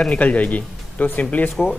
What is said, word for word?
निकल जाएगी। तो सिंपली इसको